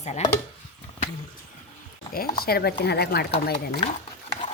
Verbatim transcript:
ಸಲ ಅದೇ ಶರಬತ್ತಿನ ಹದಕ್ಕೆ ಮಾಡ್ಕೊಂಬ ಇದನ್ನು